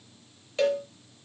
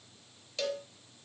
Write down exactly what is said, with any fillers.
(no speech)